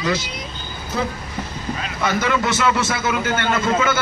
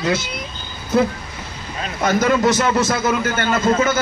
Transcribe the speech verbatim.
खूप अंतरून भुसा भुसा करून ते त्यांना फुकट